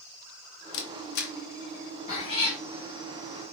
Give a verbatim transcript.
(no speech)